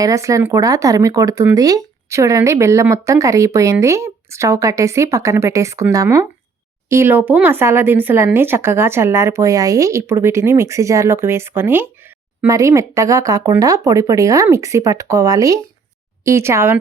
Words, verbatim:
వైరస్లను కూడా తరిమి కొడుతుంది. చూడండి బెల్లం మొత్తం కరిగిపోయింది. స్టవ్ కట్టేసి పక్కన పెట్టేసుకుందాము. ఈలోపు మసాలా దినుసులన్నీ చక్కగా చల్లారిపోయాయి. ఇప్పుడు వీటిని మిక్సీ జార్లోకి వేసుకొని మరీ మెత్తగా కాకుండా పొడి పొడిగా మిక్సీ పట్టుకోవాలి. ఈ చావన్